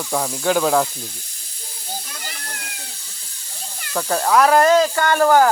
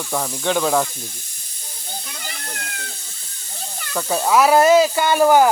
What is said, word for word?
होतो आम्ही गडबड असली की सकाळी. अरे कालवा